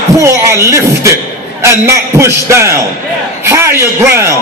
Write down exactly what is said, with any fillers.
Poor are lifted and not pushed down. Higher ground.